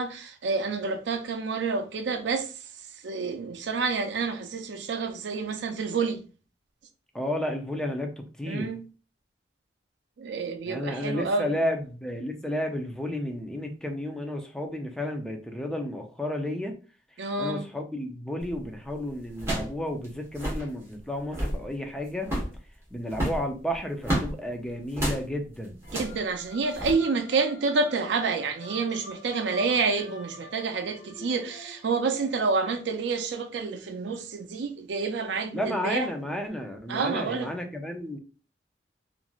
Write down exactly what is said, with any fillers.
آه، انا جربتها كام مره وكده، بس آه، بصراحه يعني انا ما حسيتش بالشغف زي مثلا في الفولي. اه لا، الفولي انا لعبته كتير. امم آه، بيبقى انا انا حلو لسه قوي. لاعب لسه لاعب الفولي من قيمه كام يوم، انا واصحابي، ان فعلا بقت الرياضه المؤخره ليا. انا اه. واصحابي الفولي، وبنحاولوا ان نلعبوها، وبالذات كمان لما بنطلعوا مصيف او اي حاجه بنلعبوها على البحر، فبتبقى جميله جدا. جدا، عشان هي في اي مكان تقدر تلعبها، يعني هي مش محتاجه ملاعب ومش محتاجه حاجات كتير. هو بس انت لو عملت اللي هي الشبكه اللي في النص دي جايبها معاك لا، بتتباع. معانا معانا اه، ما معانا بقولك. معانا كمان.